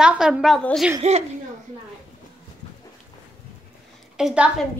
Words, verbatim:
Dolphin Brothers. No, it's not. It's Dolphin